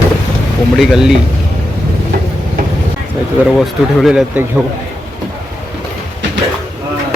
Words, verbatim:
कोंबडी गल्ली. इथे जरा वस्तू ठेवलेल्या आहेत ते घेऊ.